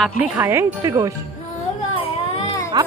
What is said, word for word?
आपने खाया है इस पे गोश्त? आप